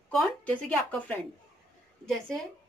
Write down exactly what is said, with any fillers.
कौन? जैसे कि आपका फ्रेंड, जैसे